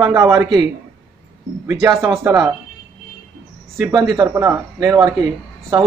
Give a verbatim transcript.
వారికి విద్యా సంస్థల సిబ్బంది తరపున నేను వారికి